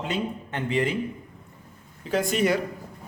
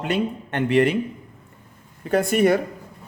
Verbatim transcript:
coupling and bearing. You can see here